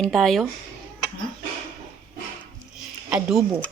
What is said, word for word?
tayo. Huh? Adobo.